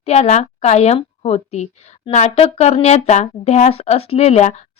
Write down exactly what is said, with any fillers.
त्याला कायम होती. नाटक करण्याचा ध्यास असलेल्या